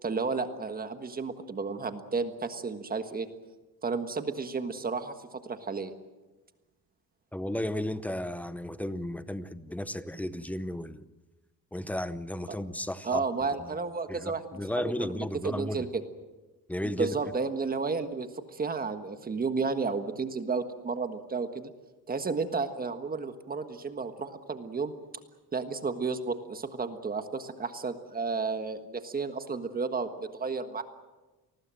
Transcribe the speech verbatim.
فاللي هو لا، انا قبل الجيم كنت ببقى همدان مكسل مش عارف ايه. فانا مثبت الجيم الصراحه في الفتره الحاليه. طب والله جميل ان انت يعني مهتم مهتم بنفسك بحته الجيم وال... وانت يعني مهتم بالصحه. اه، ما انا هو كذا واحد من بيغير صحابي مودك برضه، بنتفق بيغير ننزل مودك. كده. جميل جدا. بالظبط، هي من الهوايه اللي بتفك فيها عن في اليوم يعني، او بتنزل بقى وتتمرن وبتاع وكده. تحس ان انت عموما لما بتتمرن الجيم او تروح اكتر من يوم، لا جسمك بيظبط، ثقتك بتبقى في نفسك احسن، آه نفسيا اصلا الرياضه بتغير معاك